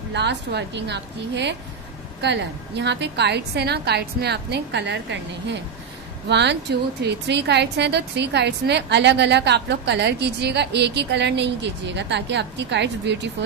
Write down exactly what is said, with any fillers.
Last working आपकी है colour. यहाँ पे काइट्स है ना, काइट्स में आपने कलर करने हैं। One two three three kites हैं, तो थ्री काइट्स में अलग अलग आप लोग कलर कीजिएगा, एक ही कलर नहीं कीजिएगा, ताकि आपकी काइट्स ब्यूटीफुल